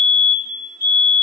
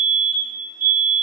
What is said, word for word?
(no speech)